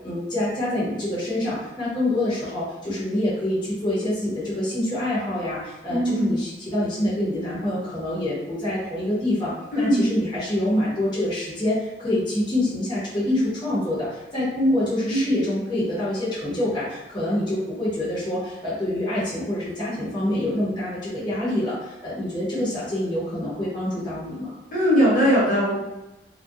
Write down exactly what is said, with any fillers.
嗯加加在你这个身上。那更多的时候，就是你也可以去做一些自己的这个兴趣爱好呀，呃，就是你提到你现在跟你的男朋友可能也不在同一个地方，那其实你还是有蛮多这个时间可以去进行一下这个艺术创作的，在通过就是事业中可以得到一些成就感，可能你就不会觉得说，呃，对于爱情或者是家庭方面有那么大的这个压力了。呃，你觉得这个小建议有可能会帮助到你吗？嗯，有的有的。